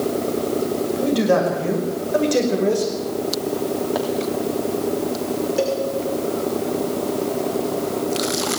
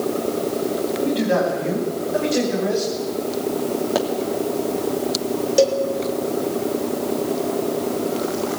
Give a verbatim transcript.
Let me do that for you. Let me take the risk.